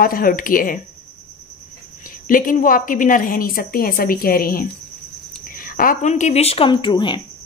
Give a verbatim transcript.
बहुत हर्ट किया है, लेकिन वो आपके बिना रह नहीं सकते, ऐसा भी कह रहे हैं। आप उनके विश कम ट्रू हैं।